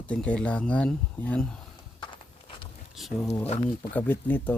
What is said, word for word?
ating kailangan. Yan. So ang pagkabit nito